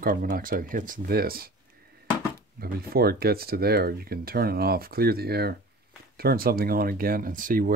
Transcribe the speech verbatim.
carbon monoxide hits this. But before it gets to there, you can turn it off, clear the air, turn something on again, and see where